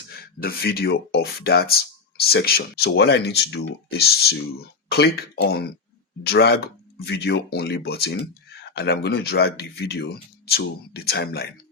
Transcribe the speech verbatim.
the video of that section. So what I need to do is to click on drag video only button, and I'm going to drag the video to the timeline.